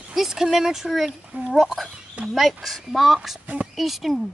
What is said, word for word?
This commemorative rock makes marks an eastern